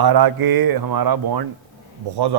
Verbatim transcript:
आ रहा कि हमारा बॉन्ड बहुत